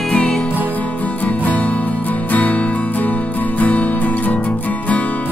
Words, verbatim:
(no speech)